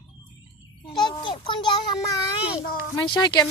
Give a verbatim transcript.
เก็บคนเดียวทำไมไม่ใช่แก